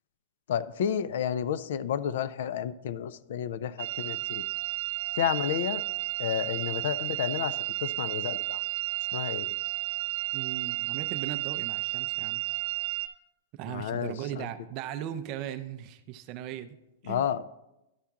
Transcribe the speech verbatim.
طيب في يعني بص برضو سؤال حلو، يمكن من قصة تانية مجال حاجات كيمياء كتير. في عملية آه النباتات بتعملها عشان تصنع الغذاء بتاعها، اسمها ايه؟ مم، عملية البناء الضوئي مع الشمس يا عم. لا مش الدرجة عاش دي، ده ع- ده علوم كمان مش ثانوية دي. اه